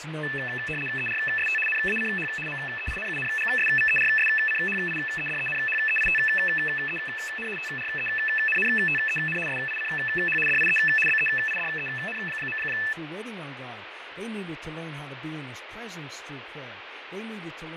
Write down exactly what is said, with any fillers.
to know their identity in Christ. They needed to know how to pray and fight in prayer. They needed to know how to take authority over wicked spirits in prayer. They needed to know how to build their relationship with their Father in heaven through prayer, through waiting on God. They needed to learn how to be in His presence through prayer. They needed to learn